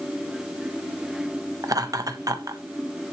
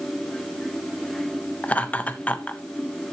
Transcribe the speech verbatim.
(no speech)